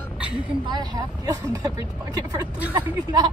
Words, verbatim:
You can buy a half gallon beverage bucket for three ninety-nine.